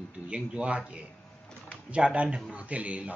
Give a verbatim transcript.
tu yang jua je jadan dhamma te le